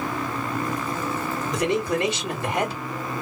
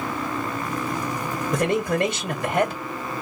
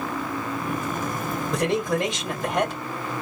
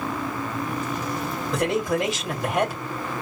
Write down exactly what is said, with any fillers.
With an inclination of the head,